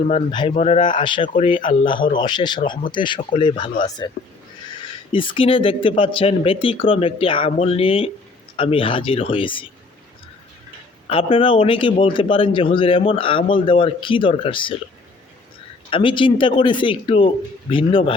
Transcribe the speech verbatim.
মুসলমান ভাই বোনেরা, আশা করি আল্লাহর অশেষ রহমতে সকলেই ভালো আছেন। স্ক্রিনে দেখতে পাচ্ছেন ব্যতিক্রম একটি আমল নিয়ে আমি হাজির হয়েছি। আপনারা অনেকেই বলতে পারেন যে হুজুর এমন আমল দেওয়ার কি দরকার ছিল। আমি চিন্তা করেছি একটু ভিন্নভাবে।